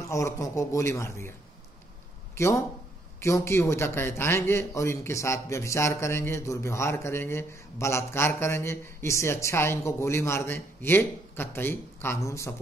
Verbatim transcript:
औरतों को गोली मार दिया। क्यों? क्योंकि वो डकैत आएंगे और इनके साथ व्यभिचार करेंगे, दुर्व्यवहार करेंगे, बलात्कार करेंगे, इससे अच्छा है इनको गोली मार दें। ये कतई कानून सपोर्ट